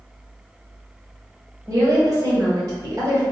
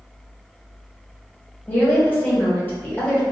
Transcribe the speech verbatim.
Nearly at the same moment the other